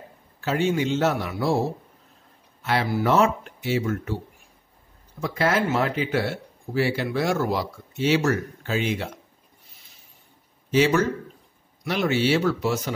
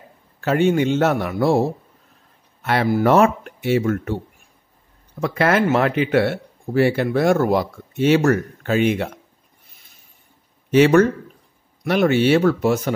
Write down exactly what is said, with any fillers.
കഴിയുന്നില്ല എന്നാണ്. No, I am not able to. അപ്പോൾ ക്യാൻ മാറ്റിയിട്ട് ഉപയോഗിക്കാൻ വേറൊരു വാക്ക്, ഏബിൾ, കഴിയുക. ഏബിൾ, നല്ലൊരു ഏബിൾ പേഴ്സൺ